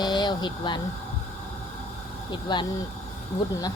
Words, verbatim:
แล้วเห็ดหวานเห็ดหวานวุ้นนะ